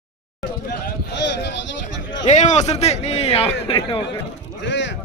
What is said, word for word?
ఏం వస్తుంది నీ